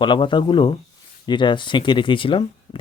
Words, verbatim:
কলা পাতাগুলো যেটা সেঁকে রেখেছিলাম